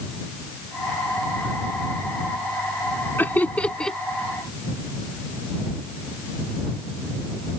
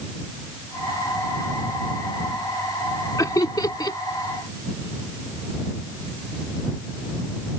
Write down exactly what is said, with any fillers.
(no speech)